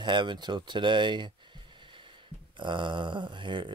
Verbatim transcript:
have until today. Uh, here